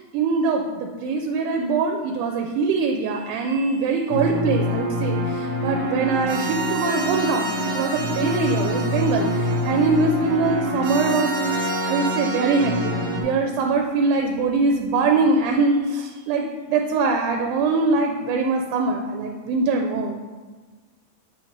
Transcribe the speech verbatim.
In the, the place where I born, it was a hilly area and very cold place, I would say. But when I shifted to my hometown, it was a plain area, West Bengal. And in West Bengal, summer was, I would say, very happy. Their summer feel like body is burning and like that's why I don't like very much summer. I like winter more.